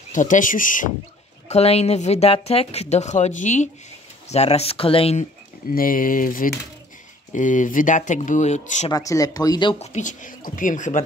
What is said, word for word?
To też już kolejny wydatek dochodzi. Zaraz kolejny wy, yy, wydatek, było trzeba tyle poideł kupić. Kupiłem chyba